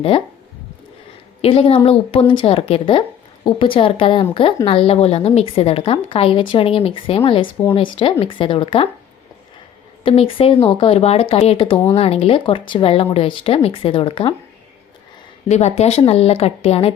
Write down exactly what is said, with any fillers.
ഇതിലേക്ക് നമ്മൾ ഉപ്പൊന്നും ചേർക്കരുത്. ഉപ്പ് ചേർക്കാതെ നമുക്ക് നല്ലപോലെ ഒന്ന് മിക്സ് ചെയ്തെടുക്കാം. കൈ വെച്ച് വേണമെങ്കിൽ മിക്സ് ചെയ്യാം, അല്ലെങ്കിൽ സ്പൂൺ വെച്ചിട്ട് മിക്സ് ചെയ്ത് കൊടുക്കാം. ഇത് മിക്സ് ചെയ്ത് നോക്കുക. ഒരുപാട് കട്ടിയായിട്ട് തോന്നുകയാണെങ്കിൽ കുറച്ച് വെള്ളം കൂടി വെച്ചിട്ട് മിക്സ് ചെയ്ത് കൊടുക്കാം. ഇതിപ്പോൾ അത്യാവശ്യം നല്ല കട്ടിയാണ്.